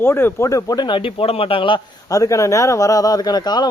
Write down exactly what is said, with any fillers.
போடு போட்டு போட்டு அடி போட மாட்டாங்களா? அதுக்கான நேரம் வராதா? அதுக்கான காலம்